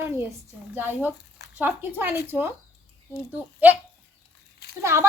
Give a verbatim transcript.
নিয়ে এসছে। যাই হোক সব কিছু আনিছো কিন্তু এ তুমি আবার